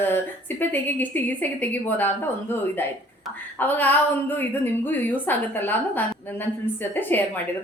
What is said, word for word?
ಸಿಪ್ಪೆ ತೆಗಿಯೋಕೆ ಇಷ್ಟು ಈಸಿಯಾಗಿ ತೆಗಿಬೋದಾ ಅಂತ ಒಂದು ಇದಾಯಿತು. ಅವಾಗ ಆ ಒಂದು ಇದು ನಿಮಗೂ ಯೂಸ್ ಆಗುತ್ತಲ್ಲ ಅಂತ ನಾನು ನನ್ನ ಫ್ರೆಂಡ್ಸ್ ಜೊತೆ ಶೇರ್ ಮಾಡಿರೋದು.